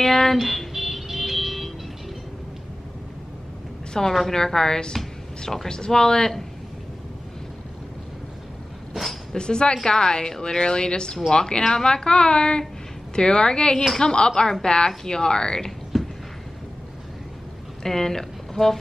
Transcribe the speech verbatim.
And someone broke into our cars, stole Chris's wallet. This is that guy literally just walking out of my car through our gate. He'd come up our backyard. And whole